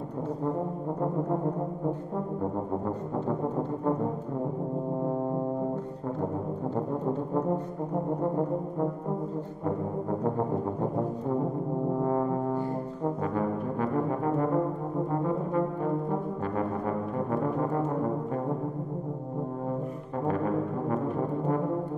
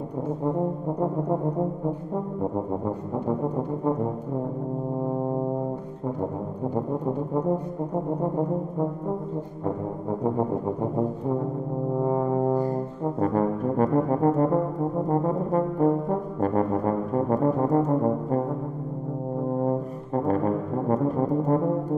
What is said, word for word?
(no speech)